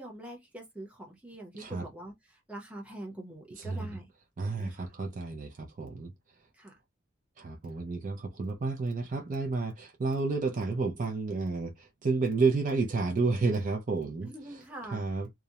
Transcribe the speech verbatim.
ยอมแลกที่จะซื้อของที่อย่างที่คคุณรับ บอกว่า ราคาแพงกว่าหมูอีกใชก็่ ได้ อา ครับ เข้าใจเลยครับผม ค่ะ ครับผม วันนี้ก็ขอบคุณมาก ๆ เลยนะครับ ได้มาเล่าเรื่องต่าง ๆ ให้ผมฟัง อ่า ซึ่งเป็นเรื่องที่น่าอิจฉา ด้วย นะครับผม ค่ะ ครับ